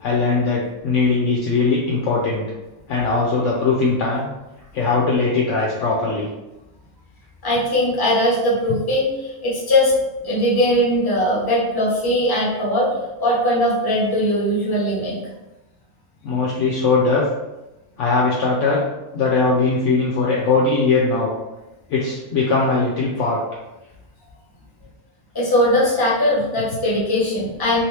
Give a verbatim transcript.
I learned that kneading is really important and also the proofing time. You have to let it rise properly. I think I rushed the proofing. It's just it didn't uh, get fluffy at all. What kind of bread do you usually make? Mostly so duff. I have started that I have been feeling for about a year now. It's become my little part. A sourdough starter, that's dedication. And